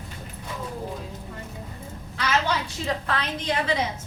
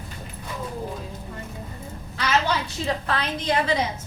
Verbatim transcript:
I want you to find the evidence.